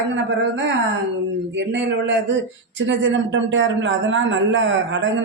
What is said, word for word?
அடங்கின பிறகு தான் எண்ணெயில் உள்ள அது சின்ன சின்ன முட்டை முட்டையாக இருக்கும்ல அதெல்லாம் நல்லா அடங்கின